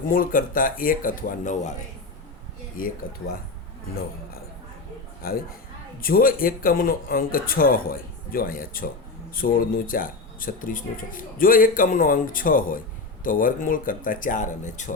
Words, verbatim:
મૂળ કરતાં એક અથવા નવ આવે, એક અથવા નવ આવે આવે જો એકમનો અંક છ હોય, જો અહીંયા છ, સોળનું ચાર, છત્રીસનું છ, જો એકમનો અંક છ હોય તો વર્ગમૂળ કરતાં ચાર અને છ